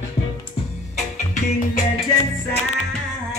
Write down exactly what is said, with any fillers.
King Legend sound.